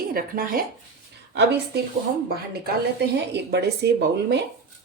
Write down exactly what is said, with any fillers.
रखना है। अब इस तिल को हम बाहर निकाल लेते हैं एक बड़े से बाउल में।